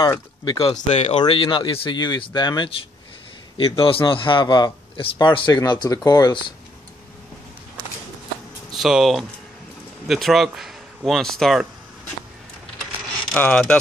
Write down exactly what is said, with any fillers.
hard because the original E C U is damaged. It does not have a, a spark signal to the coils, so the truck won't start. Uh, that's